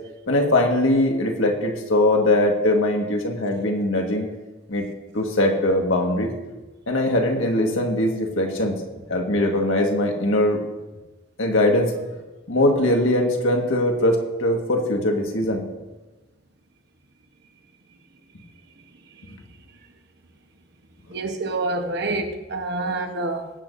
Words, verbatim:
When I finally reflected, saw that uh, my intuition had been nudging me to set uh, boundaries, and I hadn't listened. These reflections helped me recognize my inner uh, guidance more clearly and strength uh, trust uh, for future decision. Yes, you are right. And uh,